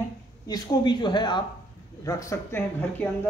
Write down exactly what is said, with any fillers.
इसको भी जो है आप रख सकते हैं घर के अंदर।